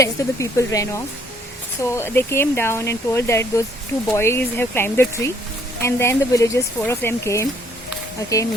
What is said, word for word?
So the people ran off. So they came down and told that those two boys have climbed the tree, and then the villagers, four of them came. Okay.